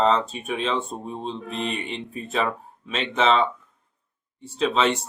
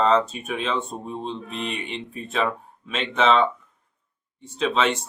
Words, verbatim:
uh, tutorial. So we will be in future make the step by step